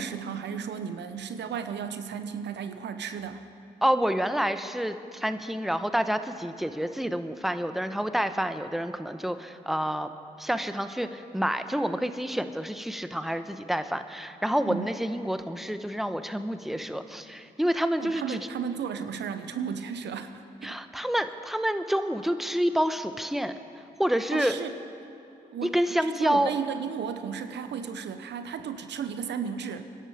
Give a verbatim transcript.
食堂，还是说你们是在外头要去餐厅大家一块儿吃的？哦，我原来是餐厅，然后大家自己解决自己的午饭，有的人他会带饭，有的人可能就呃向食堂去买，就是我们可以自己选择是去食堂还是自己带饭。然后我的那些英国同事就是让我瞠目结舌，因为他们就是只他们他们做了什么事儿让你瞠目结舌？他们他们中午就吃一包薯片，或者是我一根香之前我蕉。跟一个英国同事开会，就是他他就只吃了一个三明治，